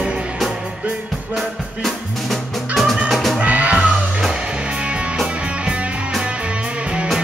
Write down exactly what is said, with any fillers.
Big flat feet.